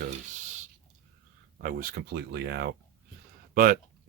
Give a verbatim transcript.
because I was completely out. But